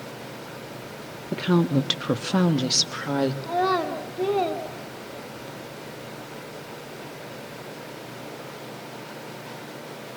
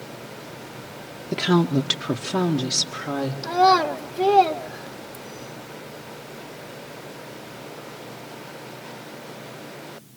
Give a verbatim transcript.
The Count looked profoundly surprised.